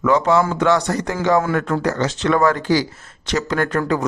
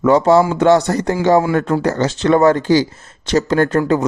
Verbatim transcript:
లోపాముద్రా సహితంగా ఉన్నటువంటి అగస్త్యుల వారికి చెప్పినటువంటి